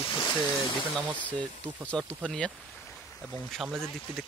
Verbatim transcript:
হচ্ছে দ্বীপের নাম হচ্ছে তুফা চর তুফানিয়া এবং সামনে যে দ্বীপটি